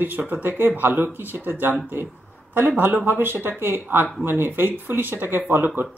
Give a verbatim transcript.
ছোট থেকে ভালো কি সেটা জানতে, তাহলে ভালোভাবে সেটাকে মানে ফেইথফুলি সেটাকে ফলো করতে